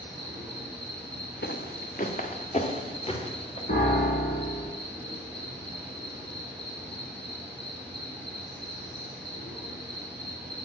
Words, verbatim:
(no speech)